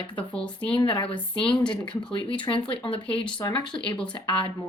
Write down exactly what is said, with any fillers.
like the full scene that I was seeing didn't completely translate on the page, so I'm actually able to add more